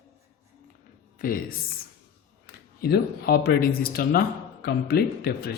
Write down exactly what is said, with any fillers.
Face. ಇದು operating ಸಿಸ್ಟಮ್ನ complete definition.